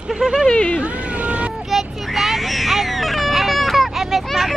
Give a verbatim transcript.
Good today. I, I, I miss my